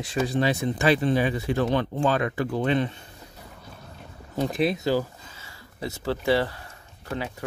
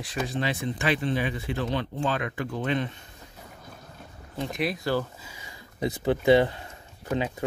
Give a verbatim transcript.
So it's nice and tight in there because you don't want water to go in. Okay, so let's put the connector